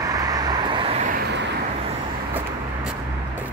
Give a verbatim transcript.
(no speech)